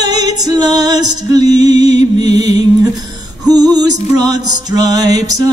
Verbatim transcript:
Night's last gleaming, whose broad stripes